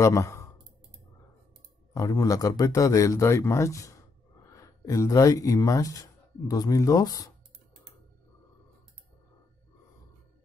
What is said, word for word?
Abrimos la carpeta del Dry Image, el Dry Image dos mil dos.